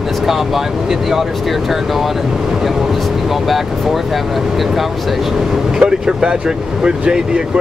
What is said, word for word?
This combine, we'll get the auto steer turned on, and, and we'll just be going back and forth having a good conversation. Cody Kirkpatrick with J D Equipment.